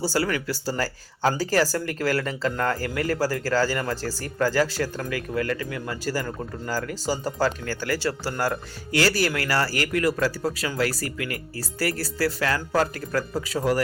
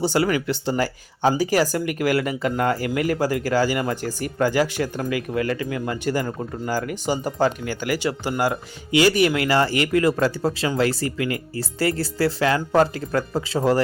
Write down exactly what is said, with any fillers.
గుసగుసలు వినిపిస్తున్నాయి. అందుకే అసెంబ్లీకి వెళ్లడం కన్నా ఎమ్మెల్యే పదవికి రాజీనామా చేసి ప్రజాక్షేత్రంలోకి వెళ్లటమే మంచిదనుకుంటున్నారని సొంత పార్టీ నేతలే చెబుతున్నారు. ఏది ఏమైనా ఏపీలో ప్రతిపక్షం వైసీపీని, ఇస్తే గిస్తే ఫ్యాన్ పార్టీకి ప్రతిపక్ష హోదా